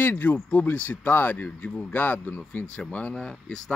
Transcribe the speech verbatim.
vídeo publicitário divulgado no fim de semana está